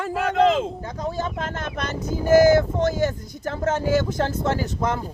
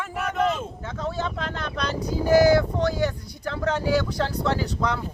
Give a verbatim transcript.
Ndakauya pana apa ndine four years ndichitambura nekushandiswa nezvikwambo.